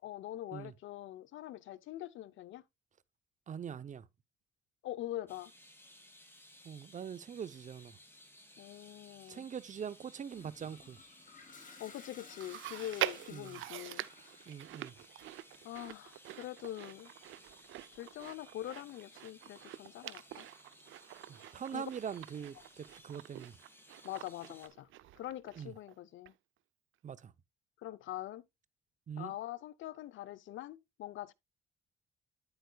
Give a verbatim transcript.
어, 너는 원래 음. 좀 사람을 잘 챙겨주는 편이야? 아니야, 아니야. 어, 의외다. 어, 나는 챙겨주지 않아. 음, 챙겨주지 않고 챙김 받지 않고. 어, 그치, 그치. 그게 음, 기본이지. 음, 음. 아, 그래도 둘 중 하나 고르라면 역시 그래도 전자가 낫다. 이거, 편함이란 그, 때- 그것 때문에. 맞아, 맞아, 맞아. 그러니까 음, 친구인 거지. 맞아. 그럼 다음. 음, 나와 성격은 다르지만 뭔가